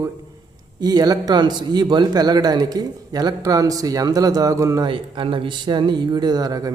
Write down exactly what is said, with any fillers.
ఈ ఎలక్ట్రాన్స్ ఈ bulb వెలగడానికి electrons ఎందల దాగున్నాయి అన్న విషయాన్ని ఈ వీడియో ద్వారా